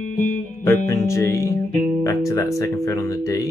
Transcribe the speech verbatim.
open G, back to that second fret on the D,